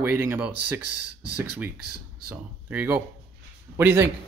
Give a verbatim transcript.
waiting about six six weeks. So there you go. What do you think?